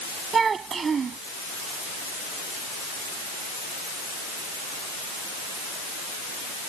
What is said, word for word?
Delta.